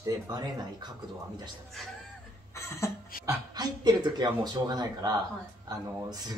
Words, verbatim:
でバレない角度を編み出したんですあ、入ってる時はもうしょうがないから、はい、あのす